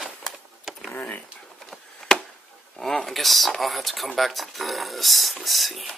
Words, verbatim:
Alright. Well, I guess I'll have to come back to this. Let's see.